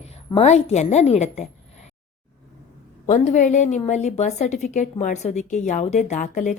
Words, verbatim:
ಮಾಹಿತಿಯನ್ನು ನೀಡುತ್ತೆ. ಒಂದು ವೇಳೆ ನಿಮ್ಮಲ್ಲಿ ಬರ್ತ್ ಸರ್ಟಿಫಿಕೇಟ್ ಮಾಡಿಸೋದಕ್ಕೆ ಯಾವುದೇ ದಾಖಲೆ